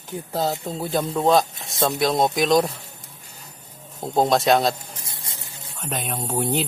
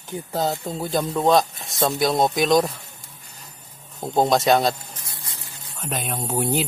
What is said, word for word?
Kita tunggu jam dua sambil ngopi lur, mumpung masih hangat. Ada yang bunyi